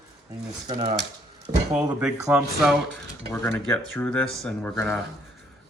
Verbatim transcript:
I'm just gonna pull the big clumps out. We're gonna get through this and we're gonna